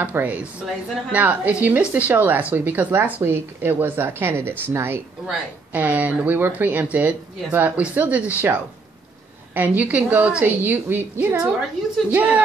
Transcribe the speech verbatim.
Praise. Blazing high now, praise. If you missed the show last week, because last week it was uh, candidates night, right? And right, we were right. preempted, yes, but right. we still did the show. And you can right. go to you, you know, to our YouTube channel. Yeah.